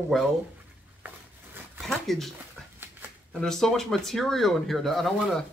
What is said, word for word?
well packaged. And there's so much material in here that I don't want to